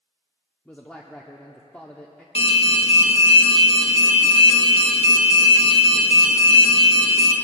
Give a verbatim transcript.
It was a black record, and the thought of it...